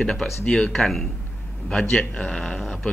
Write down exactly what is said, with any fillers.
dapat sediakan bajet uh, apa